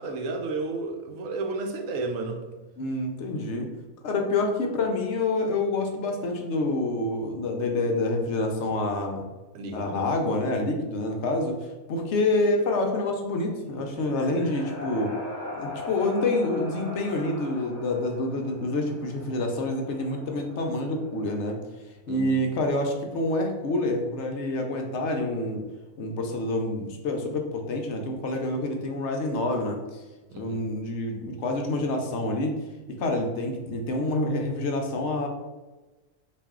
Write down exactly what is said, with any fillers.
Tá ligado? Eu, vou- eu vou nessa ideia, mano. Hum, entendi. Cara, pior que pra mim eu, eu gosto bastante do, da, da ideia da refrigeração a, Líquido. a água, né? A líquido, né, no caso, porque, cara, eu acho um negócio bonito. Eu acho, além de, tipo, tipo, eu não tenho o desempenho ali do, da, da- do- do- dos dois tipos de refrigeração, eles dependem muito também do tamanho do cooler, né? E, Uhum. cara, eu acho que para um air cooler, para ele aguentar ali um, um processador super, super potente, né? Tem um colega meu que ele tem um Ryzen nove, né? Uhum. Um de quase última geração ali. E, cara, ele tem, ele tem uma refrigeração a